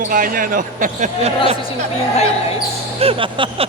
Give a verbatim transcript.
Mukha niya, no? Processing ko yung highlights.